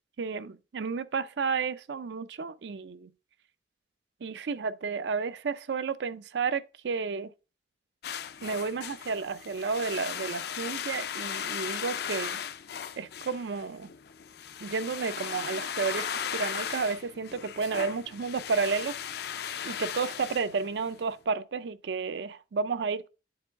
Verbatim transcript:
Que a mí me pasa eso mucho y, y fíjate, a veces suelo pensar que me voy más hacia el, hacia el lado de la, de la ciencia y, y digo que es como, yéndome como a las teorías conspiranoicas, a veces siento que pueden haber muchos mundos paralelos y que todo está predeterminado en todas partes y que vamos a ir